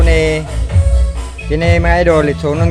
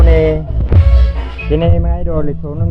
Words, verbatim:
Ni ini mga idol, so nung